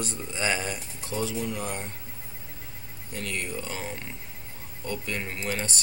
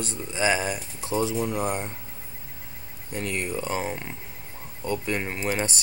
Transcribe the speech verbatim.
Uh, close one eye, then you um open when I see